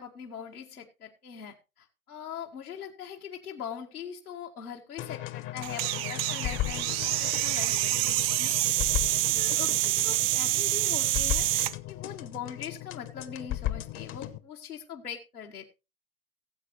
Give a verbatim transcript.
अपनी boundaries set करते हैं। अ, मुझे लगता है कि देखिए बाउंड्रीज तो हर कोई सेट करता है अपनी personal life and professional life के बीच में। पर अ, कुछ लोग ऐसे भी होते हैं कि वो बाउंड्रीज का मतलब नहीं समझते, वो उस चीज़ को ब्रेक कर देते